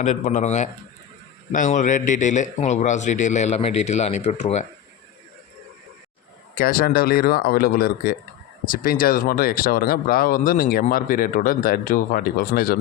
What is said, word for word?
Contact பண்ணுறோங்க. நான் உங்களுக்கு ரேட் டீட்டெயிலு உங்களுக்கு ப்ராசஸ் டீட்டெயில் எல்லாமே டீட்டெயிலாக அனுப்பிவிட்ருவேன். கேஷ் ஆன் டெலிவரியும் அவைலபிள் இருக்குது. ஷிப்பிங் சார்ஜஸ் மட்டும் எக்ஸ்ட்ரா வருங்க. ப்ரா வந்து நீங்கள் MRP ரேட்டோட thirty to forty percentage வந்து